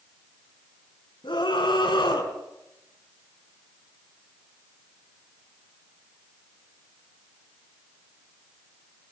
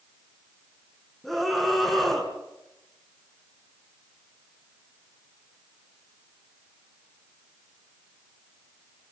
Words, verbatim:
(no speech)